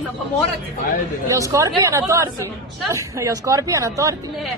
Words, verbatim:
Jel' škorpija na torti? Šta? Jel' škorpija na torti? Ne.